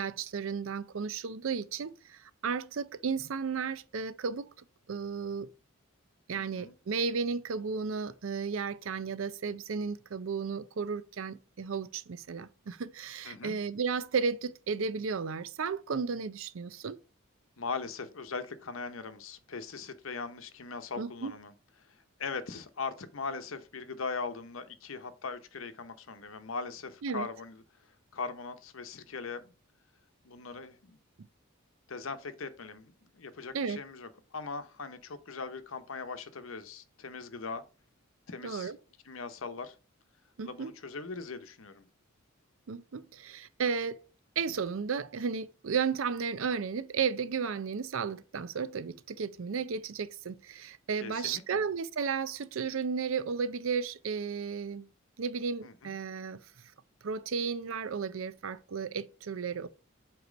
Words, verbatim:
ihtiyaçlarından konuşulduğu için artık insanlar, eee, kabuk ııı, yani meyvenin kabuğunu, eee, yerken ya da sebzenin kabuğunu korurken, eee, havuç mesela, Hı hı. eee, biraz tereddüt edebiliyorlar. Sen bu konuda ne düşünüyorsun? Maalesef özellikle kanayan yaramız, pestisit ve yanlış Hı kimyasal hı. kullanımı. Evet, artık maalesef bir gıdayı aldığımda iki hatta üç kere yıkamak zorundayım ve maalesef Evet. karbon karbonat ve sirkeyle bunları dezenfekte etmeliyim. Yapacak bir Evet. şeyimiz yok ama, hani, çok güzel bir kampanya başlatabiliriz. Temiz gıda, temiz Doğru. kimyasallarla Hı bunu hı. çözebiliriz diye düşünüyorum. Hı hı. Eee, en sonunda, hani, yöntemlerini öğrenip evde güvenliğini sağladıktan sonra tabii ki tüketimine geçeceksin. Eee, başka Kesinlikle. mesela süt ürünleri olabilir, eee, ne Hı bileyim, hı. eee, f proteinler olabilir, farklı et türleri o